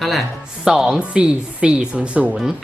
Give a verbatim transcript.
เท่าไหร่สองสี่สี่ศูนย์ศูนย์